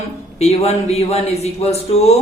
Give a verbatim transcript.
P one V one is equals to